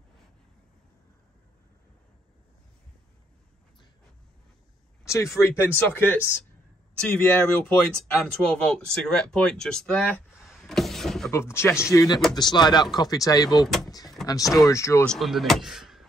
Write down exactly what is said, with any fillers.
Two three pin sockets, T V aerial point and a twelve volt cigarette point just there. Above the chest unit with the slide out coffee table and storage drawers underneath.